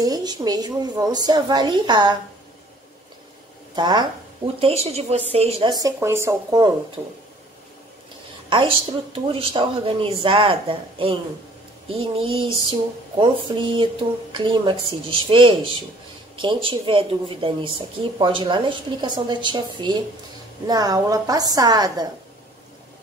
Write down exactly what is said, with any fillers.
Vocês mesmos vão se avaliar, tá? O texto de vocês dá sequência ao conto. A estrutura está organizada em início, conflito, clímax e desfecho. Quem tiver dúvida nisso aqui, pode ir lá na explicação da tia Fê na aula passada.